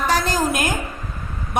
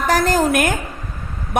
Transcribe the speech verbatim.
माता ने उन्हें